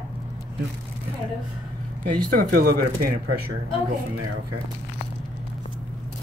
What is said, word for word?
Yep. Kind of. Yeah, you're still gonna feel a little bit of pain and pressure. And okay. We'll go from there, okay?